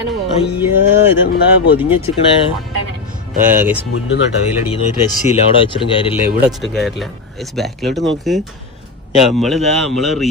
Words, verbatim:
അയ്യോ ഇതെന്താ പൊതിഞ്ഞ് വെച്ചിക്കണേ. മുന്നും നട്ടോ വെയിലടിക്കുന്ന ഒരു രക്ഷയില്ല. അവിടെ വെച്ചിട്ടും കാര്യമില്ല, ഇവിടെ വെച്ചിട്ടും കാര്യമില്ല. ബാക്കിലോട്ട് നോക്ക്. നമ്മളിതാ നമ്മള്